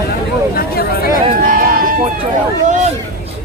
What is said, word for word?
Lagi ako sa